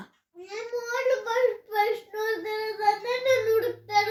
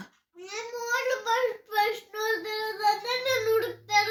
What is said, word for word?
ಪ್ರಶ್ನೋತ್ತರ